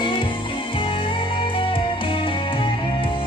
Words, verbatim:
(no speech)